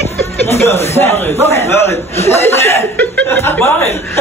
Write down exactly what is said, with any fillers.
Bakit? Bakit? Bakit?